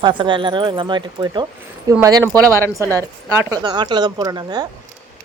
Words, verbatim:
பசங்க எல்லோரும் எங்கள் அம்மா வீட்டுக்கு போயிட்டோம். இவங்க மதியானம் போல் வரேன்னு சொன்னார். ஆட்டோவில் தான் ஆட்டோவில் தான் போனோம் நாங்கள்.